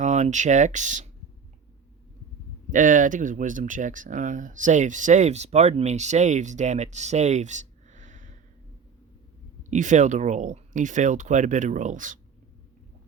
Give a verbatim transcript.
Con checks. Uh, I think it was wisdom checks. Uh, saves, saves, pardon me, saves, damn it, saves. You failed a roll. You failed quite a bit of rolls.